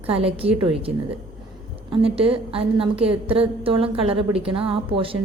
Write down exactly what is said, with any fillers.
കലക്കിയിട്ട് ഒഴിക്കുന്നത്. എന്നിട്ട് അതിന് നമുക്ക് എത്രത്തോളം കളർ പിടിക്കണോ ആ പോർഷൻ